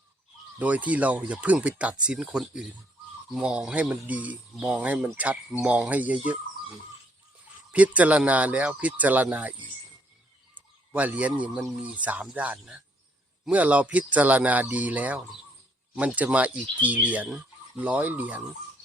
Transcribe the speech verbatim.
โดยที่เราอย่าเพิ่งไปตัดสินคนอื่นมองให้มันดีมองให้มันชัดมองให้เยอะๆพิจารณาแล้วพิจารณาอีกว่าเหรียญนี่มันมีสามด้านนะเมื่อเราพิจารณาดีแล้วมันจะมาอีกกี่เหรียญร้อยเหรียญ